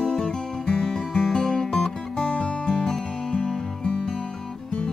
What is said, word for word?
(no speech)